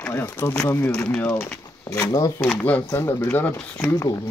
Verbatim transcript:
Ayakta duramıyorum ya. Lan nasıl oldu lan? Sen de birden psikoloji oldun.